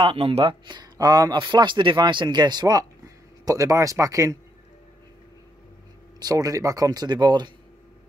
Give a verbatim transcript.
part number. Um, I flashed the device and guess what? Put the BIOS back in, soldered it back onto the board,